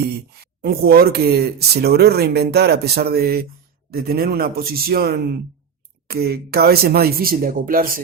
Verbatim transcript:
y un jugador que se logró reinventar a pesar de, de tener una posición que cada vez es más difícil de acoplarse